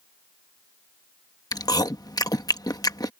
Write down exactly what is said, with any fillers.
(no speech)